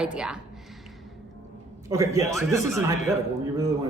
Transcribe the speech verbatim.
idea. Okay, yeah, so this is an hypothetical where you really want to